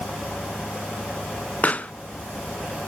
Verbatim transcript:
(no speech)